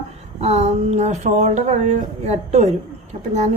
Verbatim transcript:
Shoulder ഒരു എട്ട് വരും. അപ്പം ഞാൻ